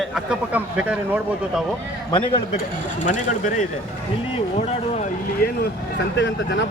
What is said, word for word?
ಅಕ್ಕಪಕ್ಕ ಬೇಕಾದ್ರೆ ನೋಡ್ಬೋದು ತಾವು, ಮನೆಗಳು ಮನೆಗಳು ಬೇರೆ ಇದೆ. ಇಲ್ಲಿ ಓಡಾಡುವ ಇಲ್ಲಿ ಏನು ಸಂತೆಗಂತ ಜನ